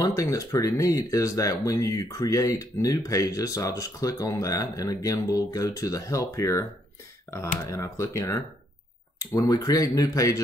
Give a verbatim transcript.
One thing that's pretty neat is that when you create new pages, so I'll just click on that, and again we'll go to the help here, uh, and I'll click enter. When we create new pages,